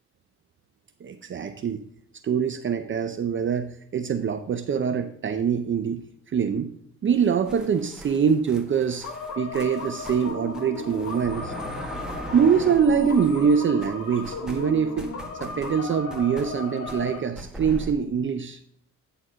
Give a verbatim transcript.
Exactly. Stories connect us whether it's a blockbuster or a tiny indie film. We laugh at the same jokers, we cry at the same outbreaks moments. Movies are like a universal language, even if subtitles are weird sometimes like uh, screams in English.